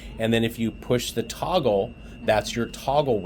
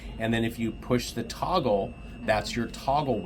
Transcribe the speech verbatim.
And then if you push the toggle, that's your toggle